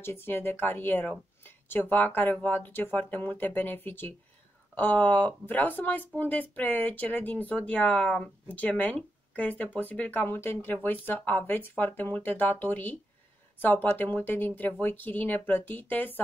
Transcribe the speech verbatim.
ce ține de carieră, ceva care va aduce foarte multe beneficii. Vreau să mai spun despre cele din zodia Gemeni, că este posibil ca multe dintre voi să aveți foarte multe datorii sau poate multe dintre voi chirii neplătite